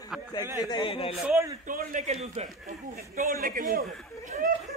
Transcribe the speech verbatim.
toll toll लेके loser toll लेके loser